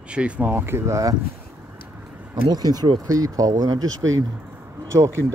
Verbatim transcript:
Sheaf Market there. I'm looking through a peephole and I've just been talking